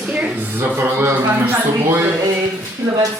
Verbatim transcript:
За паралель між собою.